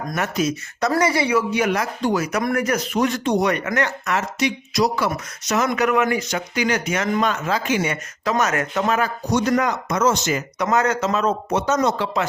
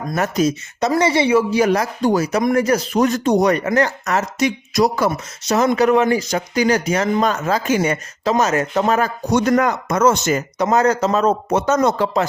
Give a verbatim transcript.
નથી। તમને જે યોગ્ય લાગતું હોય, તમને જે સૂઝતું હોય અને આર્થિક જોખમ સહન કરવાની શક્તિને ધ્યાનમાં રાખીને તમારે તમારા ખુદના ભરોસે તમારે તમારો પોતાનો કપાસ